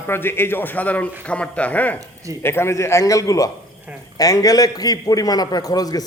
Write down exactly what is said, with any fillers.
আপনার যে এই যে অসাধারণ খামারটা, হ্যাঁ এখানে যে অ্যাঙ্গেলগুলো, হ্যাঁ অ্যাঙ্গেলে কি পরিমাণ আপনার খরচ গেছে?